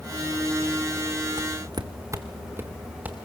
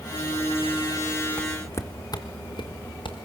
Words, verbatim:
(no speech)